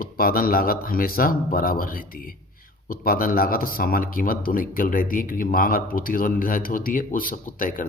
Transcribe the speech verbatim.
उत्पादन लागत हमेशा बराबर रहती है। उत्पादन लागत और सामान्य कीमत दोनों इक्वल रहती है, क्योंकि मांग और पूर्ति दोनों निर्धारित होती है, उस सबको तय कर